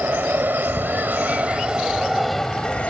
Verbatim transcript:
(no speech)